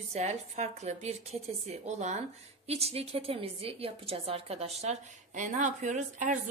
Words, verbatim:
güzel farklı bir ketesi olan içli ketemizi yapacağız arkadaşlar. E, ne yapıyoruz? Erzurum